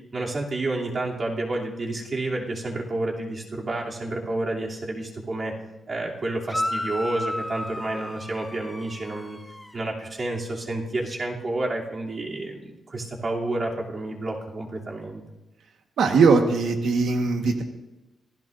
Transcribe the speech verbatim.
nonostante io ogni tanto abbia voglia di riscriverli, ho sempre paura di disturbare, ho sempre paura di essere visto come, ehm, quello fastidioso, che tanto ormai non siamo più amici, non non ha più senso sentirci ancora e quindi questa paura proprio mi blocca completamente. Ma io ti ti invit